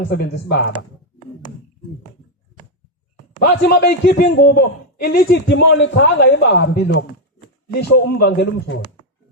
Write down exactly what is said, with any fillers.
sebenzisa baba bathi mabeyikhipha ingubo ilithi idimoni cha angayibambi lokho lisho umvangelo umzulu